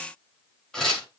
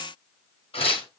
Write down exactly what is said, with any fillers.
(no speech)